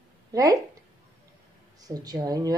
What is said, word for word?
right? So join your